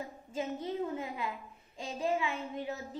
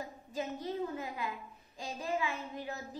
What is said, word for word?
जंगी हुनर है। ਇਹਦੇ ਰਾਹੀਂ ਵਿਰੋਧੀ